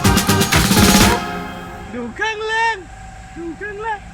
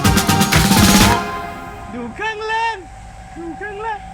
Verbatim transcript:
ดูข้างล่างดูข้างล่าง